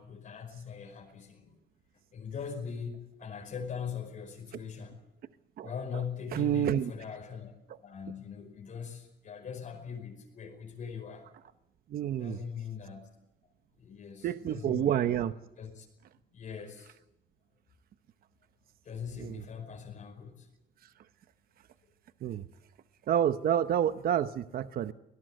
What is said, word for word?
with an artist when you're happy. See, it will just be an acceptance of your situation while not taking any Mm, further action, and you know you just you are just happy with where with where you are. mm. Doesn't mean that yes, Take me this for is who I your am. does yes doesn't Mm, signify personal growth. mm. That was that, that wa- that's it actually.